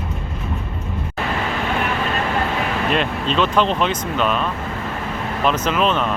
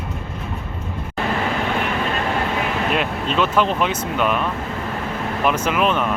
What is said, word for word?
예, 이거 타고 가겠습니다. 바르셀로나.